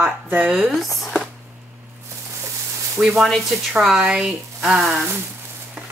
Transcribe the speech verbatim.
Got those. We wanted to try um,